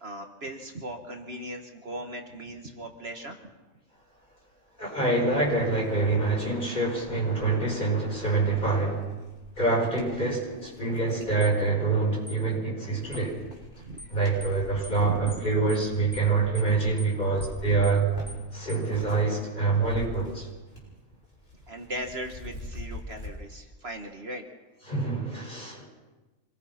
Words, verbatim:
uh, pills for convenience, gourmet meals for pleasure. I like that. Like, uh, imagine chefs in twenty seventy-five crafting taste experience that uh, don't even exist today. Like uh, the fla- uh, flavors we cannot imagine because they are synthesized uh, molecules. And desserts with zero calories, finally, right?